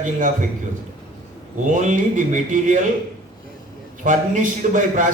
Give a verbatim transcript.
of accused. Only the material furnished by prosecutor